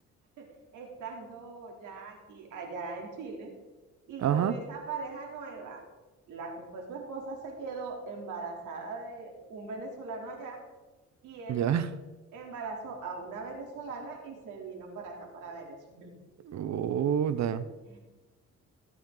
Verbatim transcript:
estando ya aquí, allá en Chile, y con Ajá. esa pareja nueva, la que fue su esposa se quedó embarazada de un venezolano allá, y Ya. él embarazó a una venezolana y se vino para acá, para Venezuela. Puta.